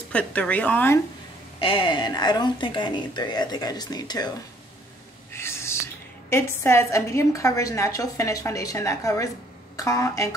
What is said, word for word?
put three on, and I don't think I need three. I think I just need two. It says a medium coverage natural finish foundation that covers con and